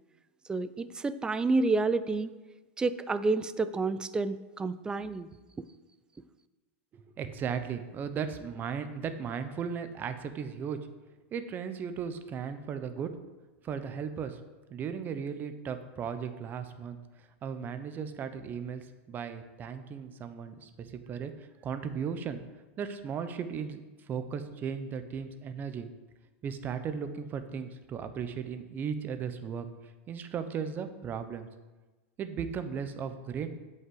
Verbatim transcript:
So it's a tiny reality check against the constant complaining. Exactly. Uh, that's mind that mindfulness accept is huge. It trains you to scan for the good, for the helpers. During a really tough project last month, our manager started emails by thanking someone specific for a contribution. That small shift in focus changed the team's energy. We started looking for things to appreciate in each other's work instead of just the problems. It became less of grain